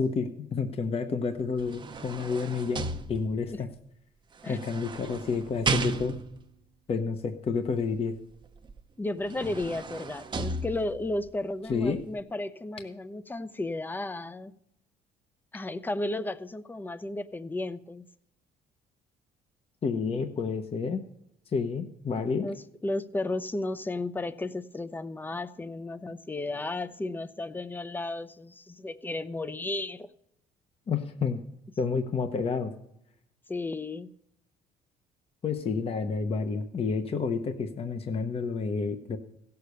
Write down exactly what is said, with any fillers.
útil, aunque en verdad un gato solo come bueno y ya, y molesta. En cambio el perro sí puede hacer de todo. Pues no sé, ¿tú qué preferirías? Yo preferiría ser gato. Es que lo- los perros me, mue- Sí, me parece que manejan mucha ansiedad. Ah, en cambio los gatos son como más independientes. sí, puede ser. Sí, válido. Los, los perros, no sé, me parece que se estresan más, tienen más ansiedad. Si no está el dueño al lado, se, se quieren morir. Son muy como apegados. Sí, Pues sí, la verdad es válida. Y de hecho, ahorita que estaba mencionando lo de, lo